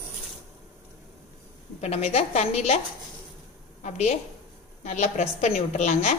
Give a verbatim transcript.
இப்போ நம்ம இதை தண்ணியில் அப்படியே நல்லா ப்ரெஸ் பண்ணி விட்டுறலாங்க.